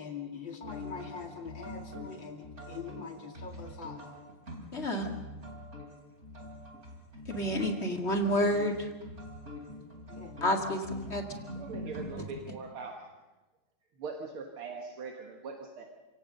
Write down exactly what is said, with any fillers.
And you just know you might have something to add to it, and, and you might just help us out. Yeah. It could be anything. One word. Yeah. Possibly some catch. I'm going to hear a little bit more about what is your fast record? What does that